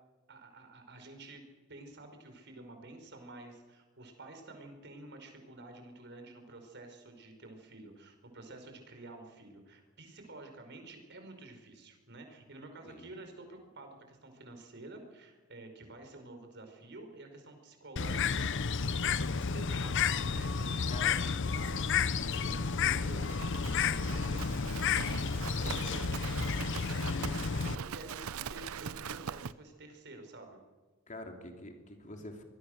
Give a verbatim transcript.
a, a, a gente bem sabe que o filho é uma bênção, mas os pais também têm uma dificuldade muito grande no processo de ter um filho, no processo de criar um filho. Psicologicamente é muito difícil, né? E no meu caso aqui, eu já estou preocupado com a questão financeira, é, que vai ser um novo desafio, e a questão psicológica, que eu tenho que lidar. Sabe? Cara, o que, que, que você